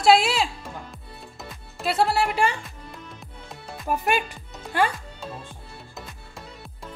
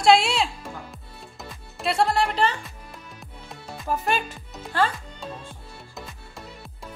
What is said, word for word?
चाहिए? कैसा बना है बेटा? परफेक्ट? हाँ